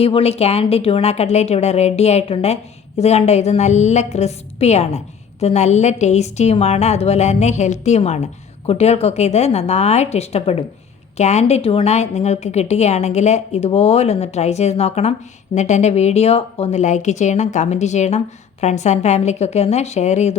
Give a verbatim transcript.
അടിപൊളി candy tuna cutlet ഇവിടെ ready ആയിട്ടുണ്ട്. ഇത് കണ്ടോ, ഇത് നല്ല ക്രിസ്പിയാണ്, ഇത് നല്ല ടേസ്റ്റിയുമാണ്, അതുപോലെ തന്നെ ഹെൽത്തിയുമാണ്. കുട്ടികൾക്കൊക്കെ ഇത് നന്നായിട്ട് ഇഷ്ടപ്പെടും. ക്യാൻഡി ട്യൂണ നിങ്ങൾക്ക് കിട്ടുകയാണെങ്കിൽ ഇതുപോലൊന്ന് ട്രൈ ചെയ്ത് നോക്കണം. എന്നിട്ട് എൻ്റെ വീഡിയോ ഒന്ന് ലൈക്ക് ചെയ്യണം, കമൻറ്റ് ചെയ്യണം, ഫ്രണ്ട്സ് ആൻഡ് ഫാമിലിക്കൊക്കെ ഒന്ന് ഷെയർ ചെയ്തു